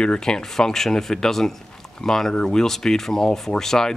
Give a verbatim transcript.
computer can't function if it doesn't monitor wheel speed from all four sides.